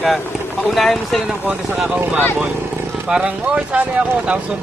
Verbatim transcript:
Paunahin mo sila ng konti sa kakahumabol. Parang, oy, sanay ako. Tapos